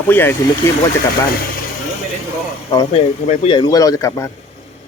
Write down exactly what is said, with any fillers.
ผู้ใหญ่สิเมื่อกี้บอกว่าจะกลับบ้านเอาผู้ใหญ่ทำไมผู้ใหญ่รู้ว่าเราจะกลับบ้าน